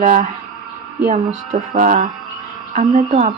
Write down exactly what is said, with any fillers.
ইয়া মুস্তফা, আমরা তো